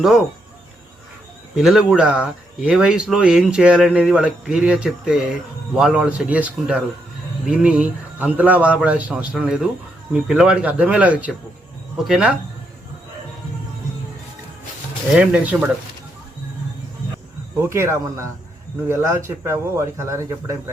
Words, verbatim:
ఉందో పిల్లలు కూడా ఏ వయసులో ఏం చేయాలనేది వాళ్ళకి క్లియర్గా చెప్తే వాళ్ళు వాళ్ళు సెట్ చేసుకుంటారు. దీన్ని అంతలా బాధపడాల్సిన అవసరం లేదు. మీ పిల్లవాడికి అర్థమయ్యేలాగా చెప్పు, ఓకేనా? ఏం టెన్షన్ పడకు. ఓకే రామన్న, నువ్వు ఎలా చెప్పావో వాడికి అలానే చెప్పడానికి